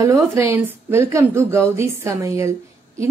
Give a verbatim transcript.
Hello friends, welcome to Gaudi's Samayal.